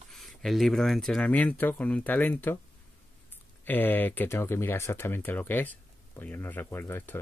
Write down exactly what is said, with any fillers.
el libro de entrenamiento con un talento, eh, que tengo que mirar exactamente lo que es. Pues yo no recuerdo esto